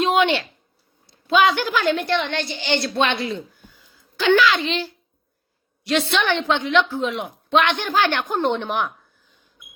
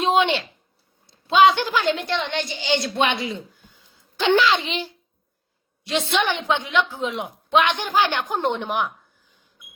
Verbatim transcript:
ညိုးနေဘွာစစ်တဖက်နေမတဲတော့လည်းအဲဘွာကလူကနာရီရစလာဘွာကလူလောက်ကူလောဘွာစစ်တဖက်နေခုနိုနေမ